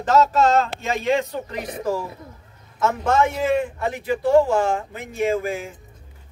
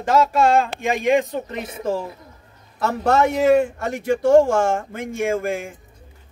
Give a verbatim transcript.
Daka ya Yesu Kristo, ambaye alijitoa mwenyewe